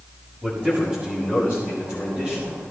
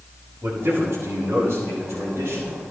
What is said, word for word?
What difference do you notice in its rendition?